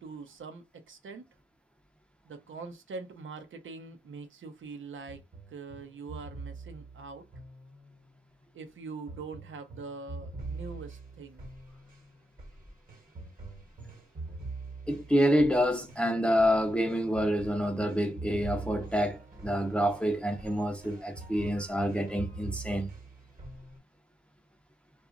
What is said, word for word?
to some extent. The constant marketing makes you feel like uh, you are missing out if you don't have the newest thing. It really does, and the gaming world is another big area for tech. The graphic and immersive experience are getting insane.